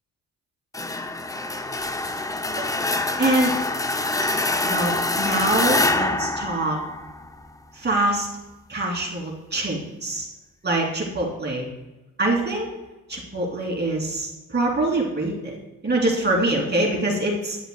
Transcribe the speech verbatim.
And now let's talk fast casual chains like Chipotle. I think Chipotle is properly rated. You know, just for me, okay? Because it's